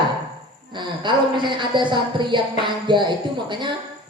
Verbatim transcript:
Nah, kalau misalnya ada santri yang manja itu makanya